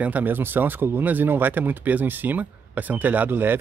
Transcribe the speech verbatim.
sustenta mesmo são as colunas e não vai ter muito peso em cima. Vai ser um telhado leve.